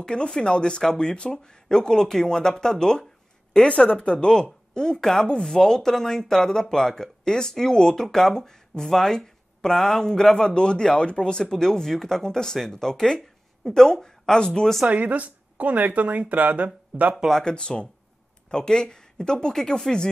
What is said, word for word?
Porque no final desse cabo Y, eu coloquei um adaptador. Esse adaptador, um cabo volta na entrada da placa. Esse, e o outro cabo vai para um gravador de áudio para você poder ouvir o que está acontecendo, tá ok? Então, as duas saídas conectam na entrada da placa de som, tá ok? Então, por que que eu fiz isso?